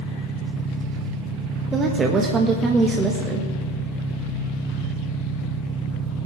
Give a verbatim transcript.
The letter was from the family solicitor.